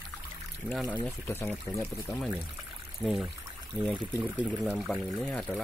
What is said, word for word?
Ini anaknya sudah sangat banyak, terutama nih nih nih yang di pinggir-pinggir nampan ini adalah